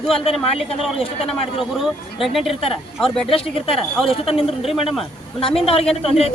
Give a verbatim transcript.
ಇದು ಅಲ್ದೇ ಮಾಡ್ಲಿಕ್ಕಂದ್ರೆ ಅವ್ರು ಎಷ್ಟು ತನ ಮಾಡಿದ್ರು ಒಬ್ಬರು ಪ್ರೆಗ್ನೆಂಟ್ ಇರ್ತಾರ ಅವ್ರು ಬೆಡ್ ರೆಸ್ಟ್ ಇರ್ತಾರ ಅವ್ರು ಎಷ್ಟು ತನ ನಿಂದ್ರು ಮೇಡಮ್ ನಮ್ಮಿಂದ ಅವ್ರಿಗೆ ತೊಂದರೆ